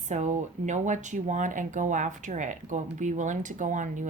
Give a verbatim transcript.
So know what you want and go after it. Go, be willing to go on new